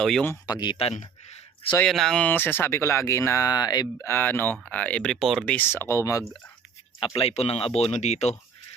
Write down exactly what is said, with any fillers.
yung pagitan. So yun ang sinasabi ko lagi na uh, ano, uh, every four days ako mag apply po ng abono dito.